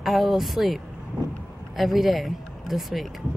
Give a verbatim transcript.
I will sleep every day this week.